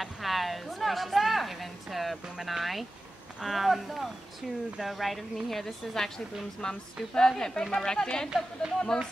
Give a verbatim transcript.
has graciously given to Boom and I. Um, to the right of me here, this is actually Boom's mom's stupa that Boom erected. Most